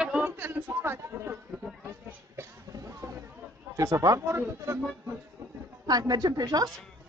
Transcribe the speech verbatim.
Ce să fac? Hai, mergem pe jos?